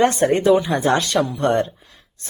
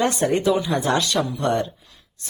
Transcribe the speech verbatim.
सरासरी दोन हजार शंभर.